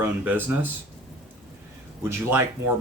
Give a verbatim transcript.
own business? Would you like more